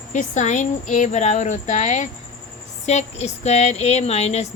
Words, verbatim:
फिर साइन ए बराबर होता है सेक स्क्वायर ए माइनस